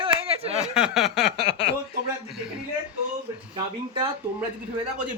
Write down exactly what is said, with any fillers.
হয়ে গেছে। তো তোমরা দেখে নিলে, তো ডাবিংটা তোমরা যদি ভেবে থাকো যে